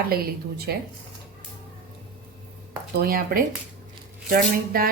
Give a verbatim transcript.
લઈ લીધું છે. તો અહીંયા આપણે ચણાની દાળ